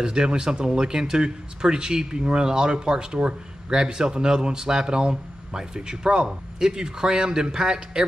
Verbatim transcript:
It's definitely something to look into. It's pretty cheap. You can run an auto parts store, grab yourself another one, slap it on, might fix your problem. If you've crammed and packed everything